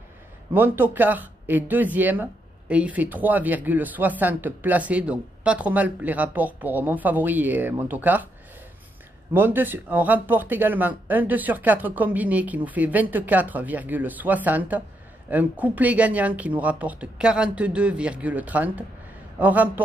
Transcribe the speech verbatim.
Montocar est deuxième et il fait trois virgule soixante placés, donc pas trop mal les rapports pour mon favori et Montocar. Mon deux, on remporte également un deux sur quatre combiné qui nous fait vingt-quatre virgule soixante. Un couplet gagnant qui nous rapporte quarante-deux virgule trente. On remporte